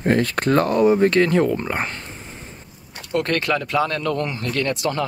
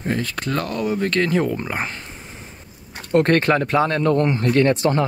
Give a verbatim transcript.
Ich glaube, wir gehen hier oben lang. Okay, kleine Planänderung. Wir gehen jetzt doch nach